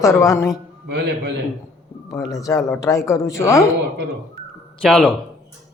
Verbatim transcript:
કરવાની ભલે ભલે ભલે ચાલો ટ્રાય કરું છું. હા કરો ચાલો.